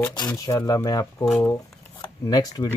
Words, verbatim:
इंशाल्लाह मैं आपको नेक्स्ट वीडियो